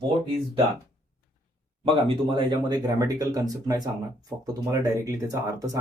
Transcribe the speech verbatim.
What is done. बघा, मी तुम्हाला याच्यामध्ये ग्रॅमॅटिकल कन्सेप्ट नाही सांगणार, फक्त तुम्हाला डायरेक्टली त्याचा अर्थ सांग